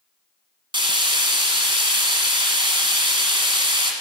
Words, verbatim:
(no speech)